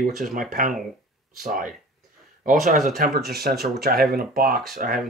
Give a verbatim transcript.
which is my panel side. It also has a temperature sensor, which I have in a box. I haven't